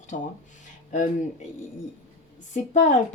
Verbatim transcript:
pourtant. Hein. Euh, c'est pas un